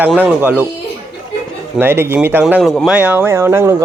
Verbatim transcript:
ตังนั่งลงก่อนลูกไหนเด็กหญิงมีตังนั่งลงก่อนไม่เอาไม่เอานั่งลงก่อน